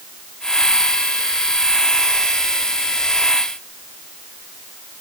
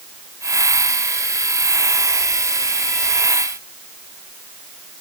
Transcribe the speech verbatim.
(no speech)